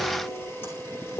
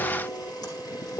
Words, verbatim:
(no speech)